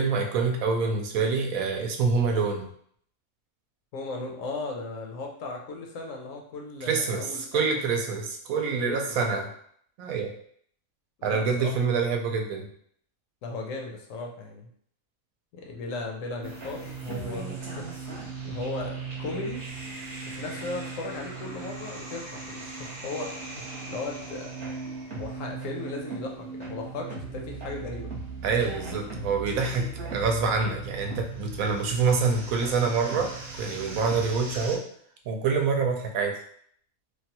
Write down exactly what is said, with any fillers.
فيلم ايكونيك قوي بالنسبه لي، آه اسمه هوم الون. هو مالون، اه ده اللي هو بتاع كل سنة، اللي هو كل اول كريسمس، سنة. كل كريسمس، كل راس سنه. ايوه. انا لا بجد الفيلم ده الصراحة، بحبه جدا. ده هو جامد الصراحة يعني. يعني بلا بلا نقاش هو تحفة، اللي هو كوميدي، وفي نفس الوقت تتفرج عليه كل مرة وتضحك. هو دوت هو ح- فيلم لازم يضحك، يعني لو ضحكت انت في حاجة غريبة. ايوه بالظبط، هو بيضحك غصب عنك يعني. انت بت... انا بشوفه مثلا كل سنه مره، يعني بعمل ريواتش اهو، وكل مره بضحك عادي.